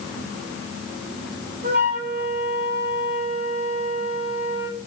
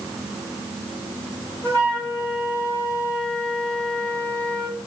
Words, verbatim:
(no speech)